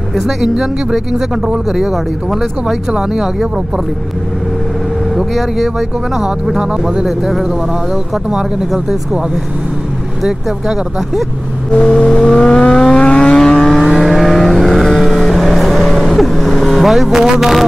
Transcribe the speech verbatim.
इसने इंजन की ब्रेकिंग से कंट्रोल करी है गाड़ी, तो मतलब इसको बाइक चलानी आ गई है प्रॉपरली। क्योंकि यार ये बाइक को मैं ना हाथ बिठाना मजे लेते हैं, फिर दोबारा आ जाओ कट मार के निकलते इसको आगे, देखते अब क्या करता है। भाई बहुत ज़्यादा